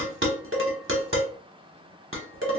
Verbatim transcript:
(no speech)